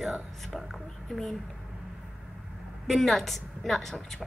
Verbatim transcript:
the sparkly. I mean, the nuts, not so much sparkly.